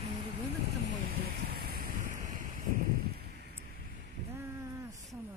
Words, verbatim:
Ребенок там мой идет. Да, что